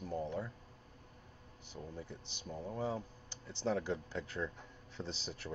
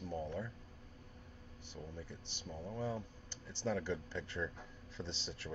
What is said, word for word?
smaller. So we'll make it smaller. Well, it's not a good picture for this situation.